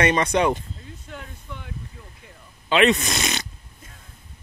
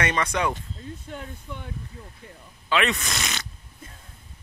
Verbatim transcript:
myself. Are you satisfied with your kill? Are you?